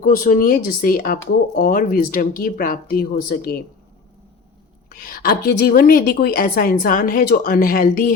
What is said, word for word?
को सुनिए जिससे आपको और विजडम की प्राप्ति हो सके। आपके जीवन में यदि कोई ऐसा इंसान है जो अनहेल्दी